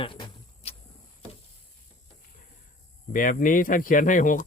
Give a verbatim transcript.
แบบนี้ท่านเขียนให้หก